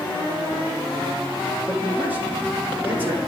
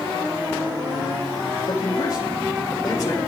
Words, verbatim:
But the first answer.